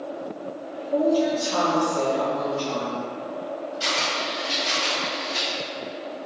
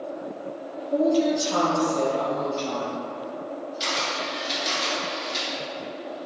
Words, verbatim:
Hold your tongue, said Uncle John.